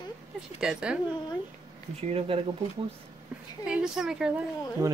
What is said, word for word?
No, she doesn't. Cause you don't gotta go poo-poos? You just trying to make her laugh.